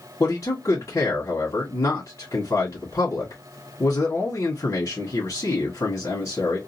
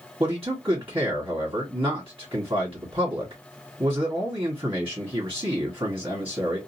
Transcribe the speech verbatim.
What he took good care, however, not to confide to the public was that all the information he received from his emissary